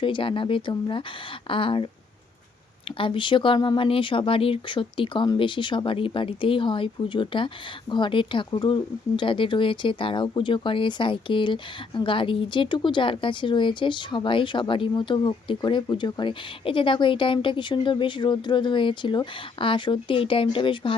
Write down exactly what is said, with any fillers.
অবশ্যই জানাবে তোমরা। আর বিশ্বকর্মা মানে সবারই সত্যি কম বেশি সবারই বাড়িতেই হয় পুজোটা। ঘরের ঠাকুরও যাদের রয়েছে তারাও পুজো করে, সাইকেল গাড়ি যেটুকু যার কাছে রয়েছে সবাই সবারই মতো ভক্তি করে পুজো করে। এই যে দেখো এই টাইমটা কি সুন্দর বেশ রোদ রোদ হয়েছিল, আর সত্যি এই টাইমটা বেশ ভালো